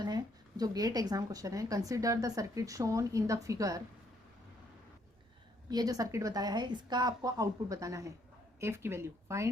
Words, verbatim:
है जो gate exam question है, consider the circuit shown in the figure. ये जो सर्किट बताया है इसका आपको आउटपुट बताना है, एफ की वैल्यू फाइंड